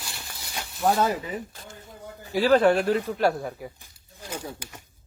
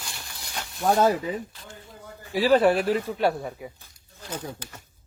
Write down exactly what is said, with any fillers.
वाट आहे ते याची बस दुरी तुटला असं सारखे. Okay okay